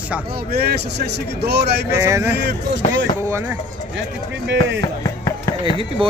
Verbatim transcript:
Chato. Não, bicho, sem seguidor aí, meus é, amigos, né? Todos dois. Gente boa, né? Gente primeira. É, gente boa.